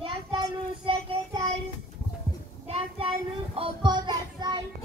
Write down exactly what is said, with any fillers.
Good afternoon, secretaries. Good afternoon, Opposite side.